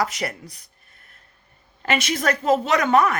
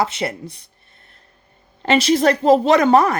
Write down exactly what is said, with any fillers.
options. And she's like, well, what am I?